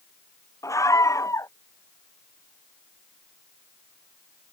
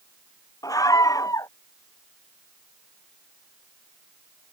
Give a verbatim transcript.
(no speech)